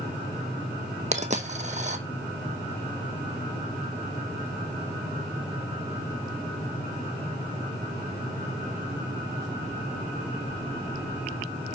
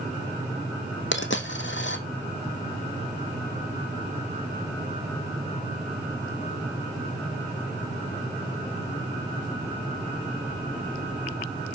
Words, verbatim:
(no speech)